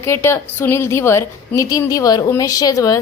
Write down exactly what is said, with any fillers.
cricket Sunil Dhiwar, Nitin Dhiwar, Umesh Shejwal